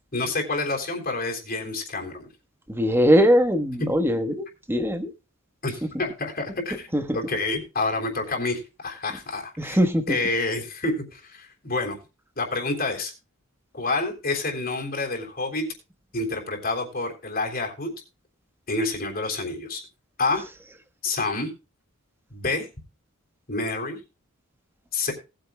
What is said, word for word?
No sé cuál es la opción, pero es James Cameron. Bien, oye, bien. Ok, ahora me toca a mí. Eh, bueno, la pregunta es, ¿cuál es el nombre del hobbit interpretado por Elijah Wood en El Señor de los Anillos? A. Sam. B. Mary. C.